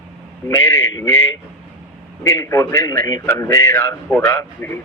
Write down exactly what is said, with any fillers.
मेरे लिए दिन को दिन नहीं समझे, रात को रात नहीं